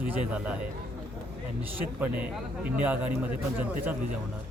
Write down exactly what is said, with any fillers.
विजय झाला आहे. निश्चितपणे इंडिया आघाडीमध्ये पण जनतेचाच विजय होणार.